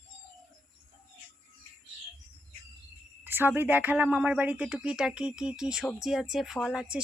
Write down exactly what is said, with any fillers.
সবই দেখালাম আমার বাড়িতে টুকিটাকি কি কি সবজি আছে, ফল আছে,